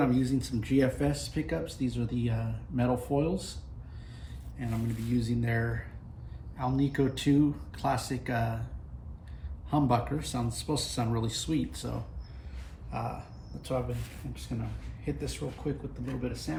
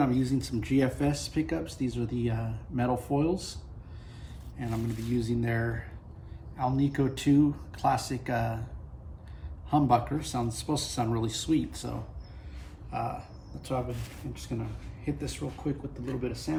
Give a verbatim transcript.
I'm using some G F S pickups. These are the uh, metal foils, and I'm going to be using their Alnico two classic uh, humbucker. Sounds supposed to sound really sweet, so uh, that's why I've been, I'm just going to hit this real quick with a little bit of sand.